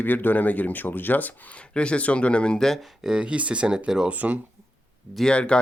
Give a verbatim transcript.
bir döneme girmiş olacağız. Resesyon döneminde e, hisse senetleri olsun, diğer